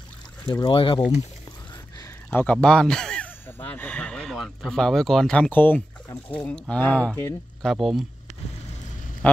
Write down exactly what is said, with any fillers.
เรียบร้อยครับผมเอากลับบ้านกลับบ้านไปฝากไว้ก่อนฝากไว้ก่อนทำโครงทำโครงอ่าเข็นครับผม